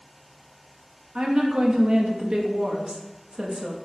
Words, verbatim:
I'm not going to land at the big wharves, said Sylvie.